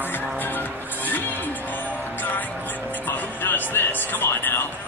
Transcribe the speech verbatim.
Who does this? Come on now.